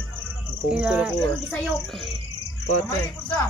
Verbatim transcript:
Tungkol ko. Gisayok. Pati.